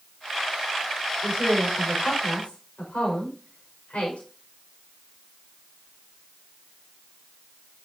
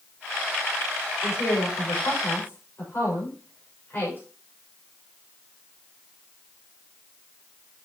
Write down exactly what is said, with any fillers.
Interior of a hothouse, a poem. eight.